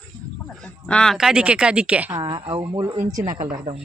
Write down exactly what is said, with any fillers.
ಕದಿಕೆ ಕದಿಕೆ ಅವು ಮುಲ್ ಇಂಚಿನ ಕಲರ್